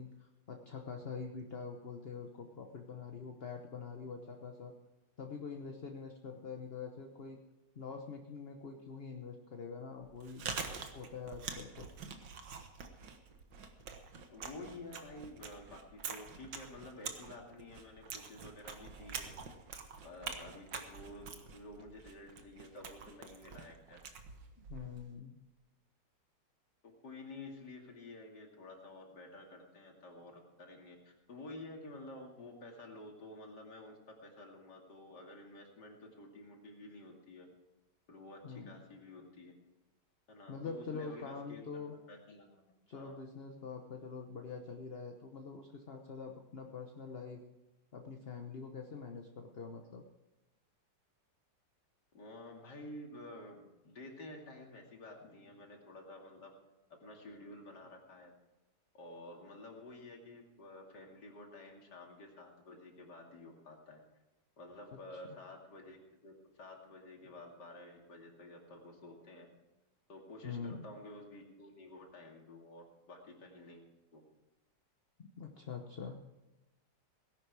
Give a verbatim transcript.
अच्छा खासा ईबिटा बोलते हैं उसको, प्रॉफिट बना रही हो, पैट बना रही हो अच्छा खासा, तभी कोई इन्वेस्टर इन्वेस्ट करता है, नहीं तो ऐसे कोई लॉस मेकिंग में कोई क्यों ही इन्वेस्ट करेगा ना, वही होता है आजकल तो। वो ही है भाई। अ, बाकी तो ठीक है, मतलब ऐसी बात नहीं है, मैंने कोशिश वगैरह भी की है। अ, अभी तक वो जो मुझे रिजल्ट चाहिए था वो तो नहीं मिला है खैर। हम्म। तो कोई नहीं, इसलिए फिर ये है कि थोड़ा सा और बेटर करते हैं तब और करेंगे। तो वही है कि मतलब वो पैसा लो तो मतलब मैं उसका पैसा लूंगा तो अगर इन्वेस्टमेंट तो छोटी मोटी भी नहीं होती है, फिर वो अच्छी हम्म। खासी भी होती है है ना, तो मतलब उसमें चलो भी काम रिस्क तो, पैसा लगाना। चलो हाँ। बिजनेस तो आपका चलो बढ़िया चल ही रहा है, तो मतलब उसके साथ साथ आप अपना पर्सनल लाइफ, अपनी फैमिली को कैसे मैनेज करते हो मतलब? अ, भाई अ, देते हैं टाइम, ऐसी बात नहीं है, मैंने थोड़ा सा मतलब अपना शेड्यूल बना रखा है। और मतलब वो ये है कि फैमिली को टाइम शाम के सात बजे के बाद ही हो पाता है। मतलब अ, अच्छा। सात बजे से सात बजे के बाद बारह एक बजे तक जब तक वो सोते हैं तो कोशिश हम्म। करता हूँ कि उस बीच में उन्हीं को टाइम दूँ और बाकी कहीं नहीं दूँ। अच्छा अच्छा।